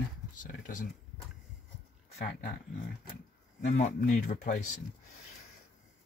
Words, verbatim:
so it doesn't affect that. No, they might need replacing.